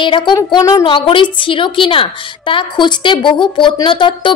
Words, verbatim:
এরকম কোনো নগরী ছিল কিনা তা খুঁজতে বহু প্রত্নতত্ত্ব